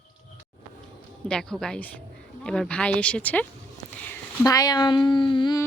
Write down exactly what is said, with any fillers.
দেখো গাইস, এবার ভাই এসেছে। ভাই